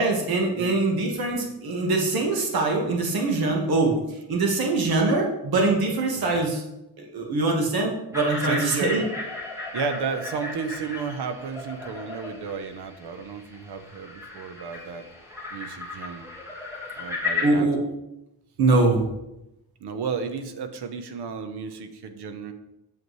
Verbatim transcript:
Yes, and, and in different, in the same style, in the same genre, oh, in the same genre, but in different styles. You understand what I'm trying to say? Yeah, that something similar happens in Colombia with the vallenato. I don't know if you have heard before about that music genre, uh, vallenato. Ooh, no. No, well, it is a traditional music genre